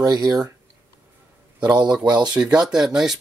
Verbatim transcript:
right here that all look well. So you've got that nice